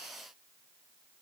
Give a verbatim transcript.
(no speech)